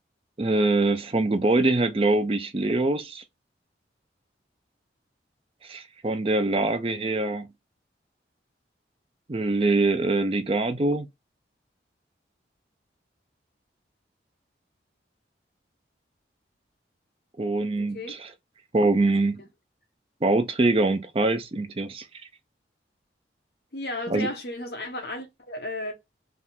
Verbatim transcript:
Äh, vom Gebäude her glaube ich Leos. Von der Lage her Le, äh, Legado. Und Okay. vom Ja. Bauträger und Preis Imtiaz. Ja, Also, sehr schön. Hast du einfach alle, äh,